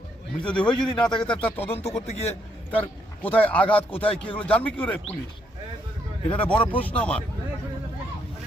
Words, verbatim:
মৃতদেহ যদি না থাকে তার তদন্ত করতে গিয়ে তার কোথায় আঘাত কোথায় কি এগুলো জানবে কি করে পুলিশ? এটা একটা বড় প্রশ্ন আমার।